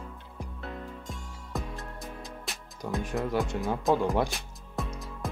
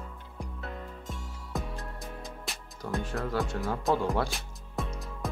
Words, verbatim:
To mi się zaczyna podobać.